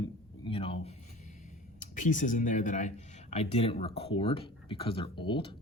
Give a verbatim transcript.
you know, pieces in there that I, I didn't record because they're old.